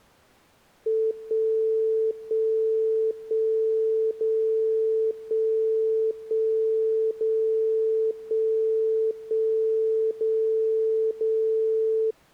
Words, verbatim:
(no speech)